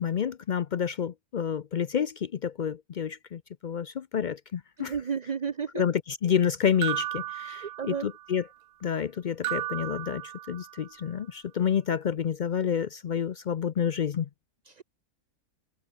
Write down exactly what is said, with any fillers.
момент к нам подошел, э, полицейский и такой: "Девочки, типа, у вас всё в порядке?" Когда мы такие сидим на скамеечке. И Ага. тут я да, и тут я такая поняла: да, чё-то действительно, что-то мы не так организовали свою свободную жизнь.